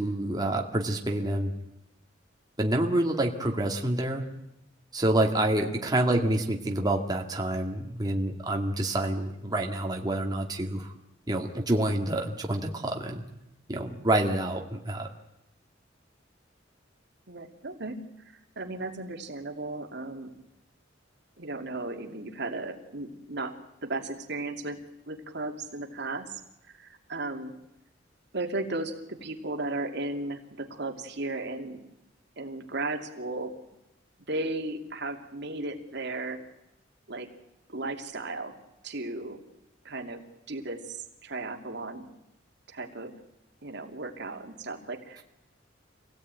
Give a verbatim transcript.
to uh, participate in, but never really like progress from there. So like I it kind of like makes me think about that time when I'm deciding right now like whether or not to you know join the join the club and you know write it out. Uh, Right. Okay. I mean, that's understandable. Um, you don't know. Maybe you've had a n- not the best experience with with clubs in the past. Um, but I feel like those the people that are in the clubs here in in grad school, they have made it their like lifestyle to kind of do this triathlon type of you know workout and stuff. Like